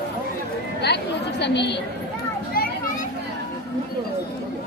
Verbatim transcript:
Back closer, Sunny.